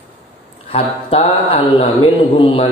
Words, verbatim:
hatta anna minhum